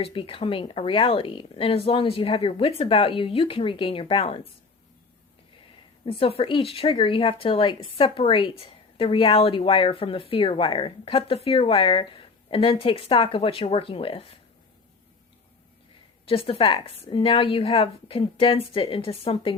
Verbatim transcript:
is becoming a reality. And as long as you have your wits about you, you can regain your balance. And so for each trigger, you have to like separate the reality wire from the fear wire. Cut the fear wire and then take stock of what you're working with. Just the facts. Now you have condensed it into something